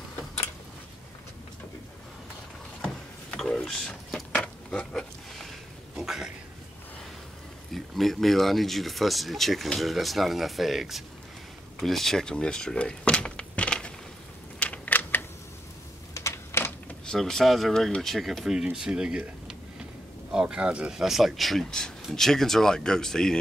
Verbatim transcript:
Gross. Okay. You, Mila, I need you to fuss at the chickens. That's not enough eggs. We just checked them yesterday. So besides their regular chicken food, you can see they get all kinds of, that's like treats. And chickens are like goats. They eat